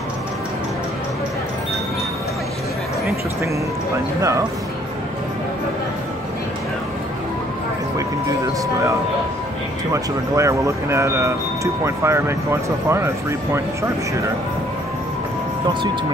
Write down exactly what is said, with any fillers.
Interesting enough, if we can do this without too much of a glare, we're looking at a two-point fire make going so far and a three-point sharpshooter. Don't see too many